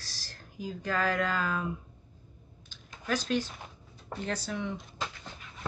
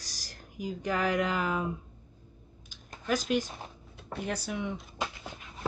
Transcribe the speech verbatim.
You've got um, recipes. You got some